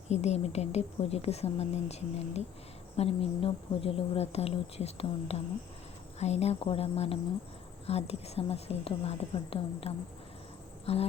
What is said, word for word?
ఇదేమిటంటే పూజకి సంబంధించిందండి. మనం ఎన్నో పూజలు వ్రతాలు చేస్తూ ఉంటాము. అయినా కూడా మనము ఆర్థిక సమస్యలతో బాధపడుతూ ఉంటాము. అలా